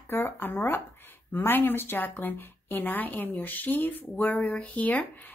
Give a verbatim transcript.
Girl, I'm up. My name is Jacqueline, and I am your Sheaf Warrior here.